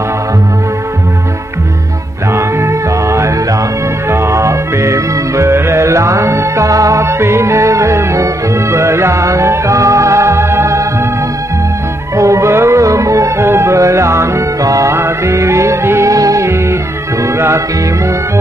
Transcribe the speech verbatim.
ලංකා ලංකා පෙම්බර ලංකා පෙනවමු ඔබ ලංකා ඔබවමු ඔබ ලංකා දෙවිදී සුරකිමු